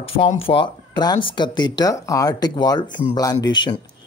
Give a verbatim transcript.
Platform for transcatheter aortic valve implantation.